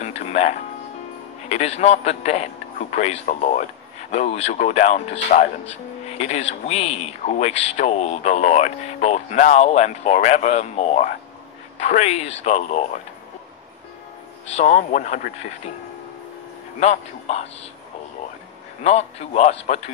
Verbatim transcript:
to man. It is not the dead who praise the Lord, those who go down to silence. It is we who extol the Lord, both now and forevermore. Praise the Lord. Psalm one hundred fifteen. Not to us, O Lord, not to us, but to